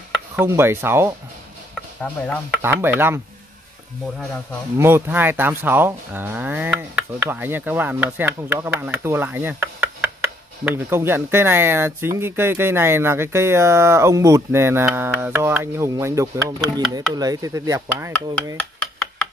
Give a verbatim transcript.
không bảy sáu tám bảy lăm tám bảy lăm một hai tám sáu một hai tám sáu. Đấy, số điện thoại nha. Các bạn mà xem không rõ các bạn lại tua lại nha. Mình phải công nhận cây này, chính cái cây cây này là cái cây uh, ông bụt này là do anh Hùng anh đục cái hôm tôi nhìn thấy tôi lấy thì tôi đẹp quá thì tôi mới